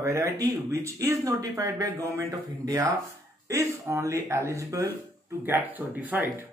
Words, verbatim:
variety which is notified by Government of India is only eligible to get certified.